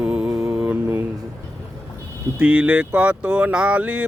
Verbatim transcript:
দিলে কত নালি